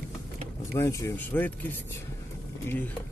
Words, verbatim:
Зменшуємо швидкість і